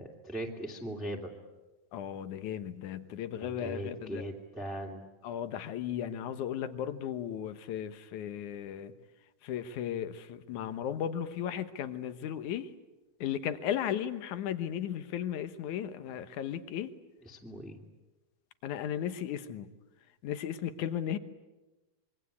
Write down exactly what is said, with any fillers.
تراك اسمه غابة. اه ده جامد، ده تريب ده غابة جامد غابة ده. جدا. اه ده حقيقي، يعني عاوز اقول لك برضو في في في في, في مع مروان بابلو في واحد كان منزله ايه، اللي كان قال عليه محمد هنيدي في الفيلم اسمه ايه، خليك ايه. اسمه ايه؟ انا انا ناسي اسمه، ناسي اسم الكلمة ان هي